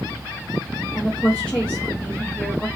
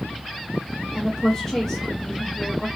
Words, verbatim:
And the postchase could be comparable.